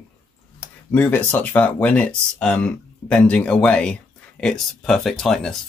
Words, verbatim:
move it such that when it's um, bending away, it's perfect tightness.